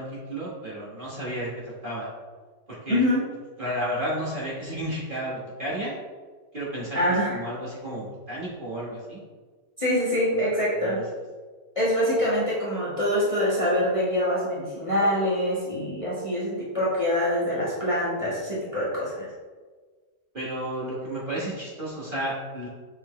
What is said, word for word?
Capítulo, pero no sabía de qué trataba, porque Ujú. la la verdad no sabía qué significaba boticaria. Quiero pensar que es Ajá. como algo así como botánico o algo así. Sí, sí, sí, Por lo que me exacto. dices. Es básicamente como todo esto de saber de hierbas medicinales y así ese tipo propiedades de las plantas, ese tipo de cosas. Pero lo que me parece chistoso, o sea, l